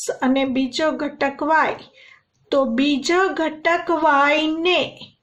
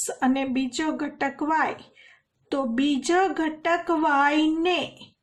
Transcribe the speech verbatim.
અને બીજો ઘટક વાય, તો બીજો ઘટક વાય ને